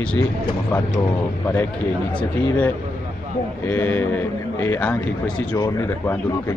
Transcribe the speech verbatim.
Sì, abbiamo fatto parecchie iniziative e, e anche in questi giorni, da quando Luca